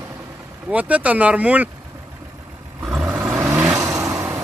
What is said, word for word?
Вот это нормуль.